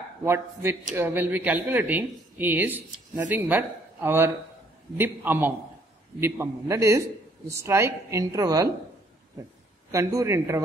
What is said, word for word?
what which uh, will be calculating is nothing but our dip amount. Dip amount, that is strike interval, contour interval.